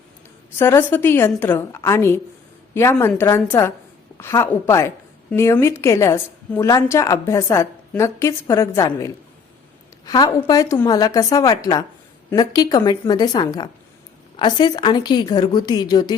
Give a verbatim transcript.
सरस्वती यंत्र आणि या मंत्रांचा हा उपाय नियमित केल्यास मुलांच्या अभ्यासात नक्कीच फरक जाणवेल। हा उपाय तुम्हाला कसा वाटला नक्की कमेंटमध्ये सांगा। असेच आणखी घरगुती ज्योतिष